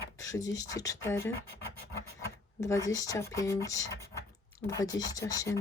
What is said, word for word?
trzydzieści cztery, dwadzieścia pięć, dwadzieścia siedem,